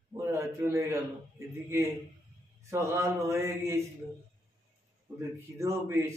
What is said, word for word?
ওরা চলে গেল। এদিকে সকাল হয়ে গিয়েছিল, ওদের খিদেও পেয়েছিল।